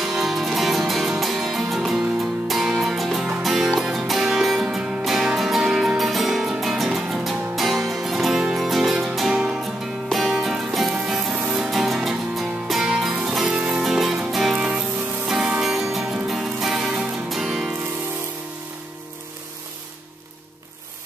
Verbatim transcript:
(no speech)